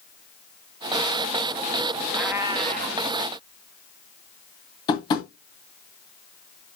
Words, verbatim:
(no speech)